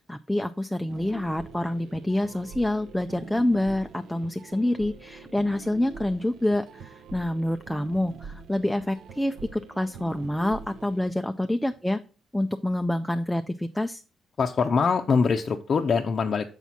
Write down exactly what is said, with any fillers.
Tapi aku sering lihat orang di media sosial belajar gambar atau musik sendiri dan hasilnya keren juga. Nah, menurut kamu lebih efektif ikut kelas formal atau belajar otodidak ya untuk mengembangkan kreativitas? Kelas formal memberi struktur dan umpan balik